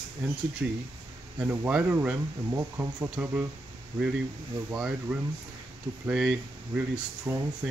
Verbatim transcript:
N C G, and a wider rim, a more comfortable, really uh, wide rim to play really strong things.